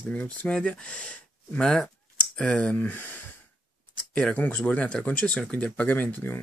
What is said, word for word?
Minutus Media, ma ehm, era comunque subordinata alla concessione, quindi al pagamento di un